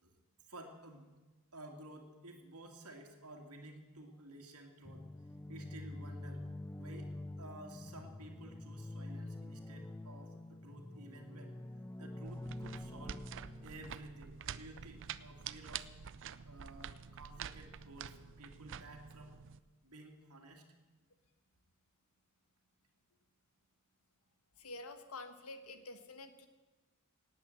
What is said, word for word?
for uh, uh, growth. If both sides are willing to listen truth, we still wonder why uh, some people choose silence instead of truth, even when the truth could solve everything. Do you think a fear of uh, conflict holds people back from being honest? Fear of conflict, it definitely